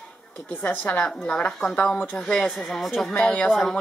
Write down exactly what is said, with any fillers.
que quizás ya la, la habrás contado muchas veces en muchos sí, medios, en